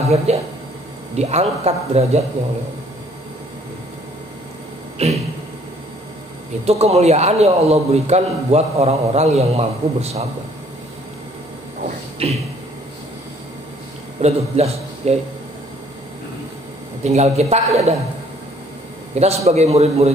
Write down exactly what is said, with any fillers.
akhirnya diangkat derajatnya oleh Allah. Itu kemuliaan yang Allah berikan buat orang-orang yang mampu bersabar. Udah tuh jelas ya. Tinggal kitanya dah. Kita sebagai murid-murid